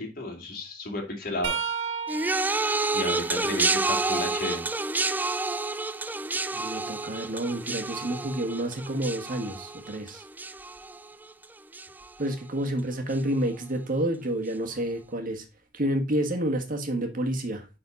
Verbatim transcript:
Itu super pixel out. Ya, ahorita el remake está full H D. Me toca ver, no, mentira, yo sí me jugué uno hace como dos años o tres. Pero es que como siempre sacan remakes de todo, yo ya no sé cuál es. Que uno empieza en una estación de policía.